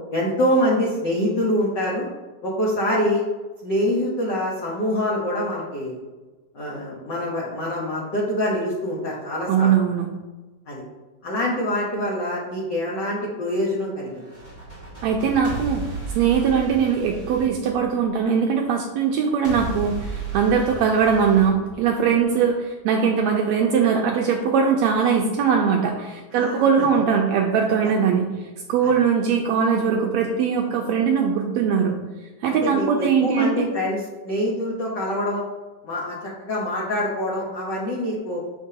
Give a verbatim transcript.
ఎంతోమంది స్నేహితులు ఉంటారు. ఒక్కోసారి స్నేహితుల సమూహాలు కూడా మనకి ఆహ్, మన వ మన మద్దతుగా నిలుస్తూ ఉంటారు చాలా సార్లు. అవునవును. అది. అలాంటి వాటి వల్ల నీకెలాంటి ప్రయోజనం కలిగింది? అయితే నాకు స్నేహితులంటే నేను ఎక్కువగా ఇష్టపడుతూ ఉంటాను. ఎందుకంటే ఫస్ట్ నుంచి కూడా నాకు అందరితో కలవడం అన్నా, ఇలా ఫ్రెండ్స్ నాకింతమంది ఫ్రెండ్స్ ఉన్నారు అట్లా చెప్పుకోవడం చాలా ఇష్టం అనమాట. కలుపుగోలుగా ఉంటాను ఎవరితో అయినా గానీ. స్కూల్ నుంచి కాలేజ్ వరకు ప్రతి ఒక్క ఫ్రెండ్ నాకు గుర్తున్నారు. అయితే అంటే నీకు కాకపోతే ఎక్కువ ఏంటి మంది అంటే ఫ్రెండ్స్, స్నేహితులతో కలవడం, మా చక్కగా మాట్లాడుకోవడం అవన్నీ నీకు